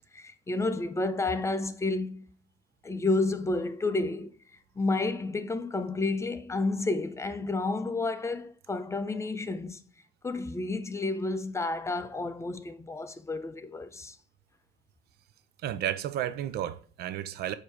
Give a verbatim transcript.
You know, rivers that are still usable today might become completely unsafe, and groundwater contaminations could reach levels that are almost impossible to reverse. And that's a frightening thought, and it's highlight